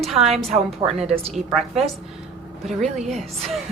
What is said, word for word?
times how important it is to eat breakfast, but it really is.